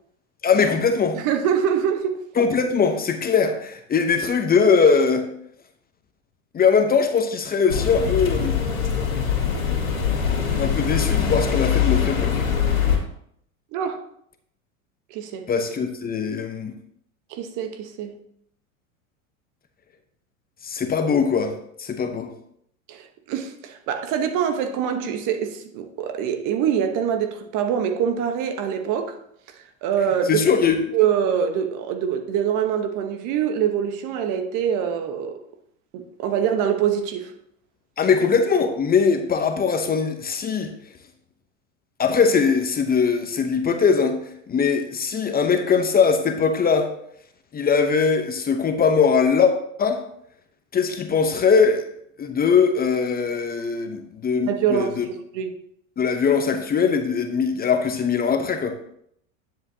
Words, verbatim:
Ah mais complètement. Complètement, c'est clair. Et des trucs de... euh, Mais en même temps, je pense qu'il serait aussi un peu, un peu déçu de voir ce qu'on a fait de notre époque. Non. Qui c'est? Parce que c'est, euh, Qui c'est? Qui c'est? c'est pas beau, quoi. C'est pas beau. Bah, ça dépend en fait comment tu. c'est- c'est- Et, et oui, il y a tellement de trucs pas bons, mais comparé à l'époque, euh, C'est sûr qu'il y a eu- euh, de, de- d'énormément de points de vue, l'évolution, elle a été, euh, on va dire, dans le positif. Ah mais complètement. Mais par rapport à son... Si... Après, c'est c'est de, c'est de l'hypothèse, hein. Mais si un mec comme ça, à cette époque-là, il avait ce compas moral-là, hein, qu'est-ce qu'il penserait de, euh, de, La de, violence de- d'aujourd'hui. de la violence actuelle et de- et de mi- alors que c'est mille ans après, quoi.